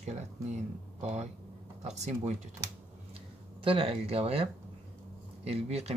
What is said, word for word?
على اتنين باي تقسيم بوينت تو. طلع الجواب البي